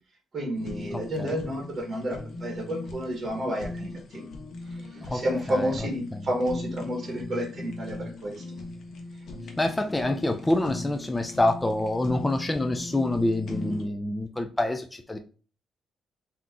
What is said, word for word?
Quindi Ok, La gente del Nord per mandare a fare da qualcuno diceva ma vai a cani cattivi. Siamo ok, famosi, ok. famosi tra molte virgolette in Italia per questo. Ma infatti anche io, pur non essendoci mai stato o non conoscendo nessuno di, di, di quel paese o città di